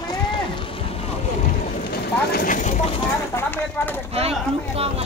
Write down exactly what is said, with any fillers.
ปลาเนี่ยต้องปลาแต่ละเม็ดปลาเนี่ยจะเกลือ